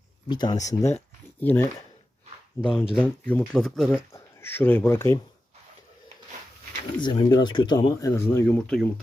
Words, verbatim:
Bir tanesinde yine daha önceden yumurtladıkları şuraya bırakayım. Zemin biraz kötü ama en azından yumurta yumurta.